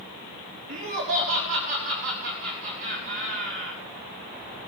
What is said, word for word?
(no speech)